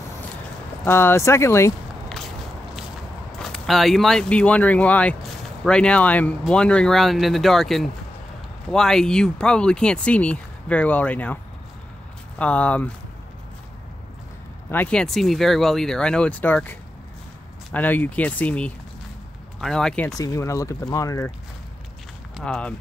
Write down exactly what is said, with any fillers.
Uh, secondly, uh, you might be wondering why right now I'm wandering around in the dark and why you probably can't see me very well right now. Um, and I can't see me very well either. I know it's dark. I know you can't see me. I know I can't see me when I look at the monitor. Um,